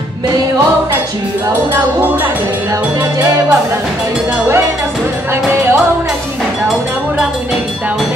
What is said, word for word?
Veo una chiva, una burra negra, una yegua blanca y una buena suerte. Ay, veo una chivita, una burra muy negrita, una